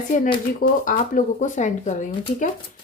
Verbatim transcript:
ऐसी एनर्जी को आप लोगों को सेंड कर रही हूँ, ठीक है।